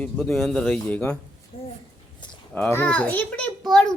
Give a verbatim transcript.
બધું અંદર રહી જાય કા આ શું છે